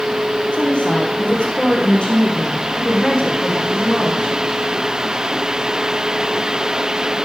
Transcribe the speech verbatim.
Sunnyside was explored in the Chinese. The desert was at the